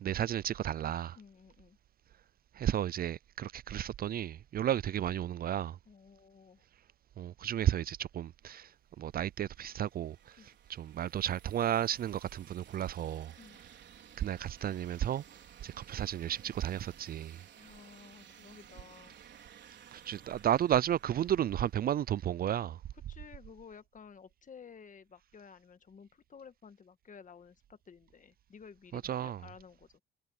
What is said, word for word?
내 사진을 찍어달라 음, 음, 해서 이제 그렇게 글을 썼더니 연락이 되게 많이 오는 거야. 오, 어, 그 중에서 이제 조금 뭐 나이대도 비슷하고 좀 말도 잘 통하시는 것 같은 분을 골라서 음. 그날 같이 다니면서 이제 커플 사진 열심히 찍고 다녔었지. 아, 대박이다. 그치, 나, 나도 나지만 그분들은 한 백만 원 돈 번 거야. 그치, 그거 약간 업체에 맡겨야 아니면 전문 포토그래퍼한테 맡겨야 나오는 스팟들인데 네가 미리 알, 맞아. 알아놓은 거죠.